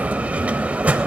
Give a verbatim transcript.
(no speech)